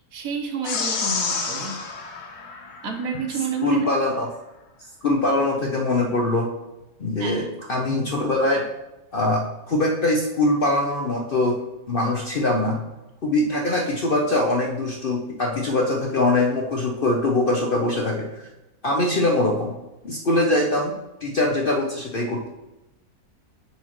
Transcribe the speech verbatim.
সেই সময়গুলোকে মনে পড়ে। আপনার কিছু মনে স্কুল পড়ে? পালানো স্কুল পালানো থেকে মনে পড়লো যে হ্যাঁ। আমি ছোটবেলায় আহ খুব একটা স্কুল পালানোর মতো মানুষ ছিলাম না। খুবই থাকে না, কিছু বাচ্চা অনেক দুষ্টু, আর কিছু বাচ্চা থাকে অনেক মুখ্য সূক্ষ্ম, একটু বোকা শোকা বসে থাকে। আমি ছিলাম ওরকম। স্কুলে যাইতাম, টিচার যেটা বলছে সেটাই করতাম।